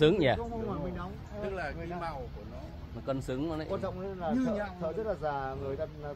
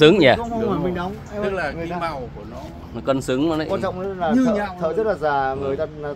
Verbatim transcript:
Xứng nhỉ? Mình đóng. Tức là cái màu của nó nó cân xứng nó đấy. Quan trọng là như thợ, thợ rất là già, người ta